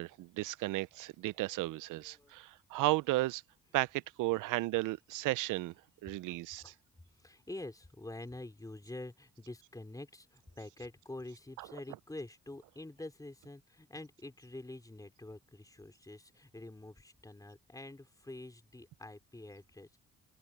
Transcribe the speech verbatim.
disconnects data services. How does Packet Core handle session release? Yes, when a user disconnects, packet core receives a request to end the session and it releases network resources, removes tunnel and frees the I P address.